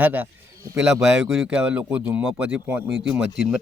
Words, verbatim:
હતા પેલા ભાઈએ કહ્યું કે હવે લોકો ધૂમમાં પછી પાંચ મિનિટથી મસ્જિદમાં